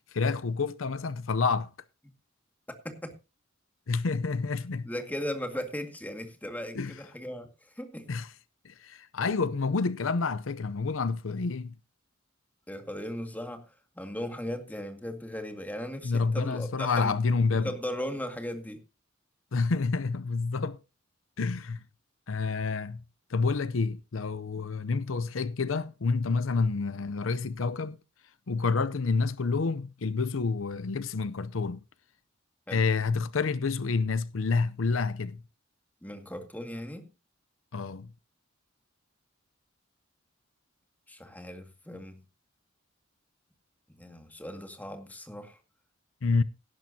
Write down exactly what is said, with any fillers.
فراخ وكفتة مثلا تطلع لك. ده كده ما فاتتش يعني، انت بقى كده حاجة. ايوه موجود الكلام ده على فكرة، موجود عند الفضائيين. الفضائيين الصراحة عندهم حاجات يعني بجد غريبة، يعني أنا ان نفسي ربنا يتابعوا يسترها على أبطال عابدين ومبابة. يقدروا لنا الحاجات دي. بالظبط. آه. طب بقول لك ايه، لو نمت وصحيت كده وانت مثلا رئيس الكوكب، وقررت ان الناس كلهم يلبسوا لبس من كرتون، حلو. آه هتختار يلبسوا ايه الناس كلها كلها كده؟ من كرتون يعني؟ اه. مش عارف. أم، يعني السؤال ده صعب الصراحة. مم.